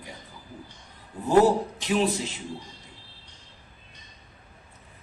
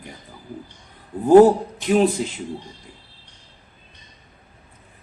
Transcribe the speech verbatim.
कहता हूं वो क्यों से शुरू होते हैं।